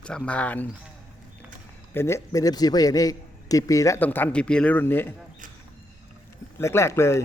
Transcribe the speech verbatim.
สามพันเป็นเป็นเอฟซีพระเอกนี่กี่ปีแล้วต้องทันกี่ปีเลยรุ่นนี้แรกๆเลย